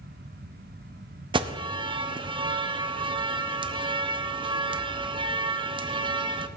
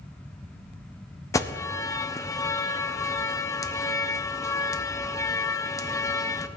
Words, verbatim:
(no speech)